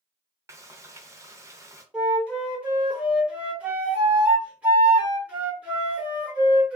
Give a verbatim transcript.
(no speech)